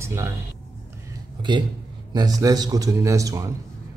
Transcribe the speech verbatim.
nine. Okay, next let's go to the next one.